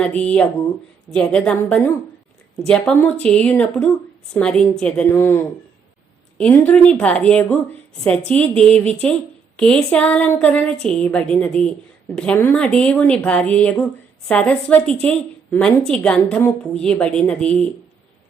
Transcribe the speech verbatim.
నదియగు జగదంబను జపము చేయునప్పుడు స్మరించెదను. ఇంద్రుని భార్యగు శచీదేవిచే కేశాలంకరణ చేయబడినది. బ్రహ్మదేవుని భార్యయగు సరస్వతిచే మంచి గంధము పూయబడినది.